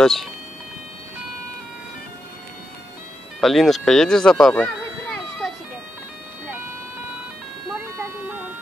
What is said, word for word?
Полинушка, едешь за папой?